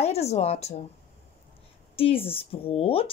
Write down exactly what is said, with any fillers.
Getreidesorte. Dieses Brot